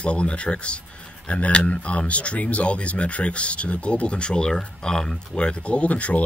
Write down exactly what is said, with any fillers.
level metrics, and then um, streams all these metrics to the global controller, um, where the global controller